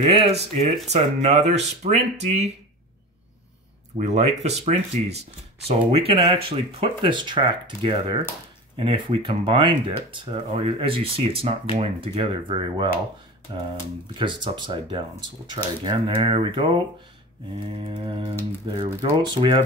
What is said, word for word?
It is. It's another Sprinty. We like the Sprinties. So we can actually put this track together, and if we combined it, uh, as you see, it's not going together very well um, because it's upside down. So we'll try again. There we go. And there we go. So we have